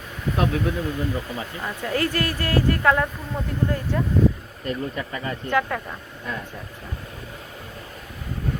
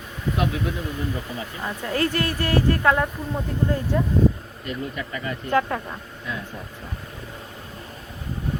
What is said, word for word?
সব বিভিন্ন বিভিন্ন রকম আছে। আচ্ছা, এই যে এই যে এই যে কালারফুল মতিগুলো, এইটা এগুলো চার টাকা আছে। চার টাকা, হ্যাঁ। আচ্ছা আচ্ছা।